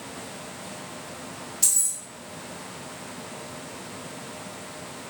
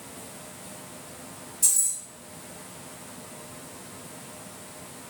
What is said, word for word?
(no speech)